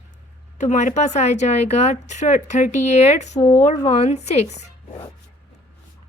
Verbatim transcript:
तो हमारे पास आ जाएगा thirty eight four one six.